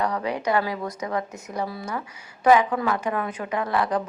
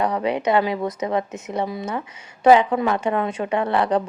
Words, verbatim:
হবে এটা আমি বুঝতে পারতেছিলাম না। তো এখন মাথার অংশটা লাগাবো।